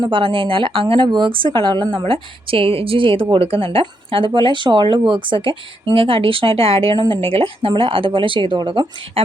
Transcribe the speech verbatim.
എന്ന് പറഞ്ഞു കഴിഞ്ഞാൽ അങ്ങനെ വർക്ക്സ് കളറിലും നമ്മൾ ചേഞ്ച് ചെയ്ത് കൊടുക്കുന്നുണ്ട്. അതുപോലെ ഷോളിൽ വർക്ക്സൊക്കെ നിങ്ങൾക്ക് അഡീഷണൽ ആയിട്ട് ആഡ് ചെയ്യണമെന്നുണ്ടെങ്കിൽ നമ്മൾ അതുപോലെ ചെയ്ത് കൊടുക്കും.